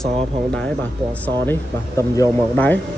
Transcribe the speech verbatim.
so phong đáy bà quả so đi bà tầm vô màu đáy